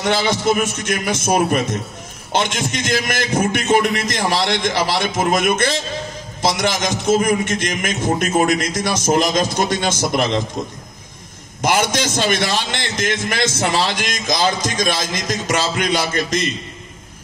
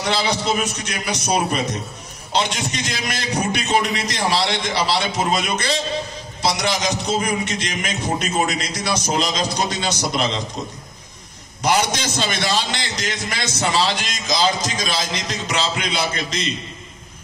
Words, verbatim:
पंद्रह अगस्त को भी उसकी जेब में सौ रुपए थे और जिसकी जेब में एक फूटी कौड़ी नहीं थी, हमारे हमारे पूर्वजों के पंद्रह अगस्त को भी उनकी जेब में एक फूटी कौड़ी नहीं थी, ना सोलह अगस्त को थी ना सत्रह अगस्त को थी। भारतीय संविधान ने देश में सामाजिक, आर्थिक, राजनीतिक बराबरी ला के दी।